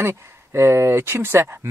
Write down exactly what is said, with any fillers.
Yəni e, kimsə